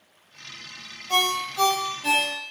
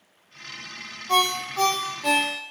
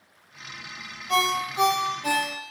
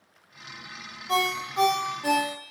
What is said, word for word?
(no speech)